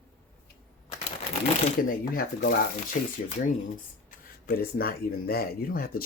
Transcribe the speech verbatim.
You thinking that you have to go out and chase your dreams, but it's not even that. You don't have to